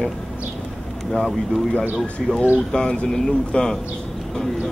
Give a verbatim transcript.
Now we do, we gotta go see the old thuns and the new thuns.